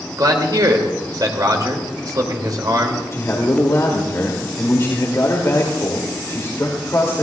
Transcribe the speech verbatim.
Glad to hear it, said Roger, slipping his arm. She had a little ladder there, and when she had got her bag full, she struck across the